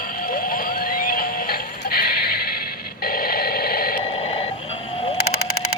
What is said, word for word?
(no speech)